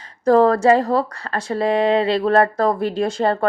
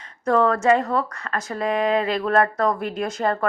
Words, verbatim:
তো যাই হোক, আসলে রেগুলার তো ভিডিও শেয়ার